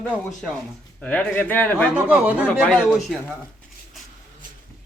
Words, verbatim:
ઓશિયામાં red કે દે ભાઈ મોટો મોટો ભાઈ ઓશિયા હા